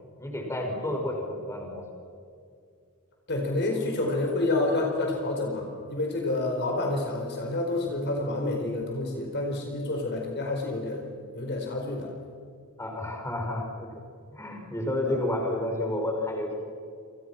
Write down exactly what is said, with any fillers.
你给代理做的过程中不断的摸索。对，肯定需求肯定会要要要调整嘛，因为这个老板的想想象都是它是完美的一个东西，但是实际做出来肯定还是有点有点差距的。啊啊哈哈，你说的这个完美的东西，我我太有体